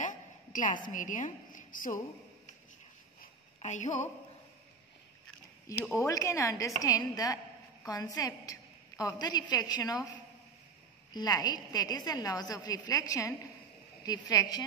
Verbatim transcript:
glass medium. So I hope you all can understand the concept of the refraction of light, that is the laws of reflection. Refraction